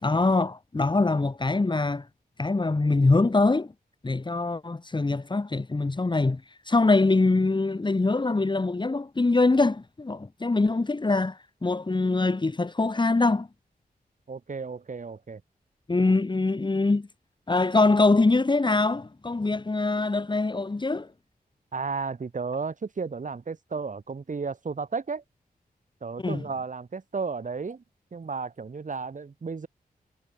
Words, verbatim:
đó đó là một cái mà cái mà mình hướng tới để cho sự nghiệp phát triển của mình sau này. Sau này mình định hướng là mình là một giám đốc kinh doanh cơ, chứ mình không thích là một người kỹ thuật khô khan đâu. Ok, ok, ok. Ừ, ừ, ừ. À, còn cậu thì như thế nào, công việc à, đợt này ổn chứ? À thì tớ trước kia tớ làm tester ở công ty uh, Sotatech ấy. Tớ Ừ. từng uh, làm tester ở đấy, nhưng mà kiểu như là đ- bây giờ